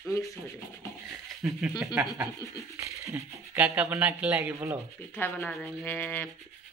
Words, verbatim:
Mix हो जाएगी। क्या क्या बना खिलाएगी बोलो? पिठा बना देंगे,